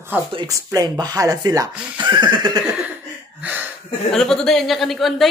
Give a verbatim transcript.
how to explain, bahala sila. Ano pa to dahil niya kaniko anday?